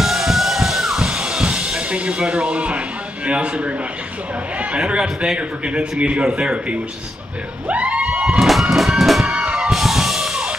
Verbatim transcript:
I thank your butter all the time. Yeah. I miss her very much. I never got to thank her for convincing me to go to therapy, which is... Yeah.